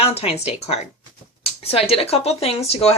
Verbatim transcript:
Valentine's Day card. So I did a couple things to go ahead